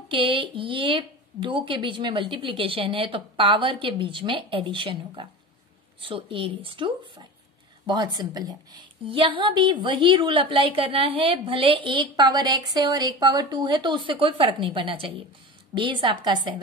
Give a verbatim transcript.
के ये दो के बीच में मल्टीप्लीकेशन है तो पावर के बीच में एडिशन होगा, सो ए रेज टू फाइव। बहुत सिंपल है। यहां भी वही रूल अप्लाई करना है, भले एक पावर एक्स है और एक पावर टू है तो उससे कोई फर्क नहीं पड़ना चाहिए। बेस आपका सेवन